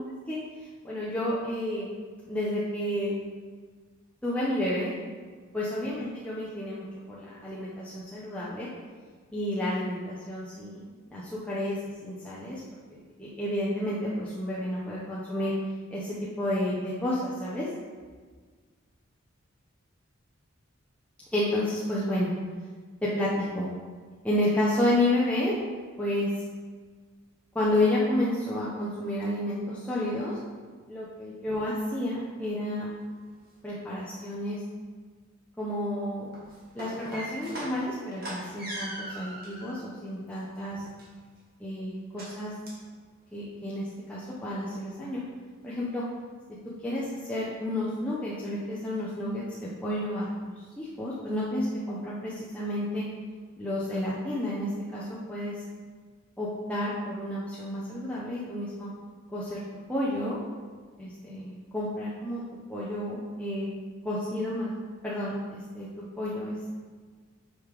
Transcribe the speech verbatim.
Es que, bueno, yo, eh, desde que tuve a mi bebé, pues, obviamente, yo me incliné mucho por la alimentación saludable y la alimentación sin azúcares y sin sales, porque e evidentemente, pues, un bebé no puede consumir ese tipo de de cosas, ¿sabes? Entonces, pues, bueno, te platico. En el caso de mi bebé, pues, cuando ella comenzó a consumir alimentos sólidos, lo que yo hacía era preparaciones como las preparaciones normales, pero ya sin tantos aditivos o sin tantas, eh, cosas que que en este caso puedan hacerles daño. Por ejemplo, si tú quieres hacer unos nuggets o le quieres dar unos nuggets de pollo a tus hijos, pues no tienes que comprar precisamente los de la tienda. En este caso, puedes optar por una opción más saludable y tú mismo cocer tu pollo, este, comprar como tu pollo, eh, cocido, ma perdón, este, tu pollo es